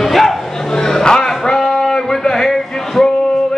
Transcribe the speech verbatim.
Hot rod with the head control.